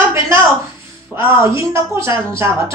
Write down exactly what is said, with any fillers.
Below, oh, yin na ko sa sa